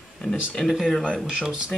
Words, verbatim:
And this indicator light will show stand.